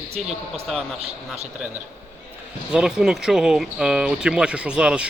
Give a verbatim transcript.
Ціль, яку поставив наш, наш тренер. За рахунок чого е, ті матчі, що зараз